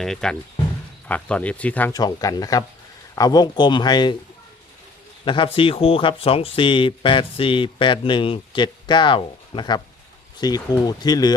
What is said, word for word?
ให้กันฝากตอนเอฟซีทางช่องกันนะครับเอาวงกลมให้นะครับสี่คู่ครับสองสี่แปดสี่แปดหนึ่งเจ็ดเก้านะครับสี่คู่ที่เหลือ